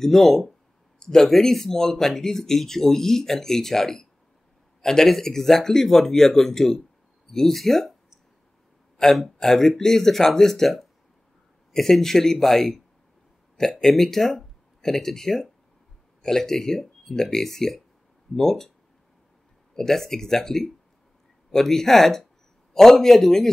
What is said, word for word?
ignore the very small quantities H O E and H R E. And that is exactly what we are going to use here. I'm, I've replaced the transistor essentially by the emitter connected here, collector here, and the base here. Note, but that's exactly what we had. All we are doing is